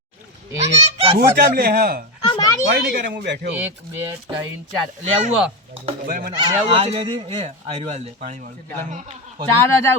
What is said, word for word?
હું ચમ લે હ કોઈ નહીં કરે હું બેઠો એક બે ત્રણ ચાર લેવું બરાબર મને લેવું લેજે એ આયરવાલ લે પાણી વાળું ચાર હજાર